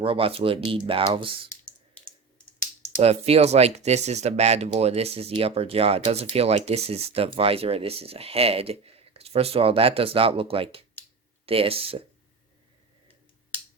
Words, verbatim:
robots would need mouths. But it feels like this is the mandible and this is the upper jaw. It doesn't feel like this is the visor and this is a head. Because first of all, that does not look like this.